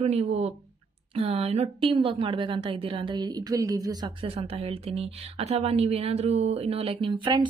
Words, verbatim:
ನೀವು ಏನೋ team work ಮಾಡಬೇಕಂತ ಇದ್ದೀರಾ ಅಂದರೆ it will give you success ಅಂತ ಹೇಳ್ತೀನಿ. ಅಥವಾ ನೀವೇನಾದರೂ ಏನೋ ಲೈಕ್ ನಿಮ್ಮ ಫ್ರೆಂಡ್ಸ್